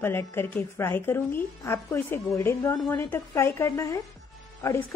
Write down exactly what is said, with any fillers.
पलट करके फ्राई करूंगी। आपको इसे गोल्डन ब्राउन होने तक फ्राई करना है और इसका